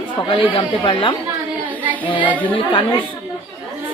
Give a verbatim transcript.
সকালে জানতে পারলাম যিনি কানুস